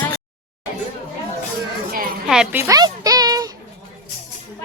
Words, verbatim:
Happy birthday.